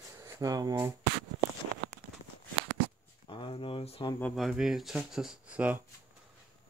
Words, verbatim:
Samo ano sama bawi czas